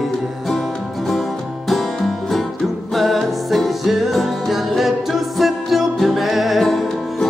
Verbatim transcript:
ဒူမစိတ်ရကြလဲ